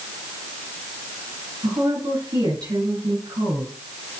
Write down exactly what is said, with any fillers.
A horrible fear turned me cold.